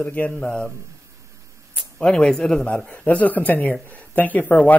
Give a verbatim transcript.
again. Um, well, anyways, it doesn't matter. Let's just continue here. Thank you for watching.